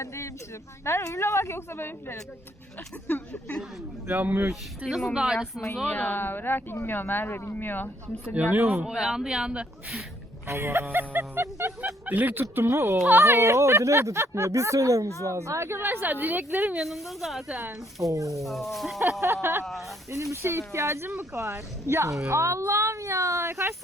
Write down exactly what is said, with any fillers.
Ben değilmişim. Ben üflemek yoksa ben üflerim. Yanmıyor ki. Siz nasıl dağcısınız oğlum? Ya bırak, bilmiyor Merve, bilmiyor. Şimdi yanıyor mu? O yandı yandı. Allah. Dilek tuttun mu? Oo, dilek de tutmuyor. Biz söylememiz lazım. Arkadaşlar dileklerim yanımda zaten. Oo. Benim bir şeye ihtiyacım mı var? Ya evet. Allah'ım ya. Kaç